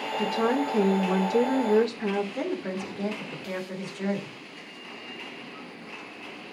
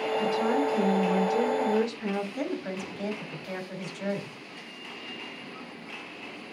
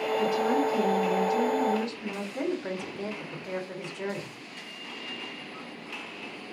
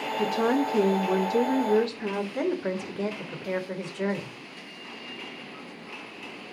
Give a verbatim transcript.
The time came when dinner years passed. Then the prince began to prepare for his journey.